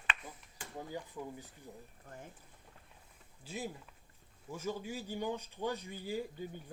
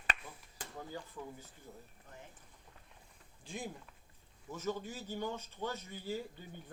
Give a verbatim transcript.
Bon, première fois, vous m'excuserez. Ouais. Jim, aujourd'hui, dimanche trois juillet deux mille vingt.